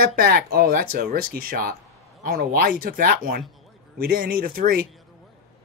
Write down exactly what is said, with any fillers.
Step back. Oh, that's a risky shot. I don't know why you took that one. We didn't need a three.